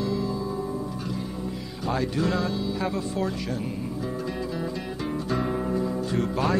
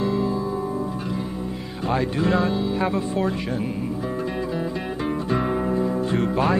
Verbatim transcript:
I do not have a fortune to buy